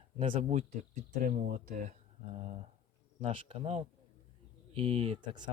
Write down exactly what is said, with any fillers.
Не забудьте підтримувати наш канал і так само